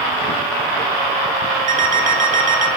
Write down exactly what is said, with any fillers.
(no speech)